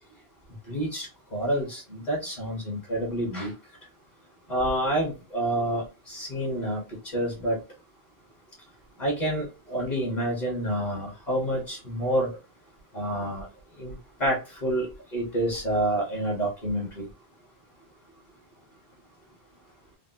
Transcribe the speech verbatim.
Bleached corals. That sounds incredibly bleak. Uh, I've uh, seen uh, pictures, but I can only imagine uh, how much more uh, impactful it is uh, in a documentary.